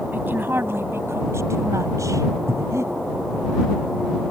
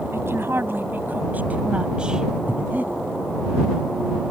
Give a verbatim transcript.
It can hardly be cooked too much.